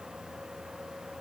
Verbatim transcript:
(no speech)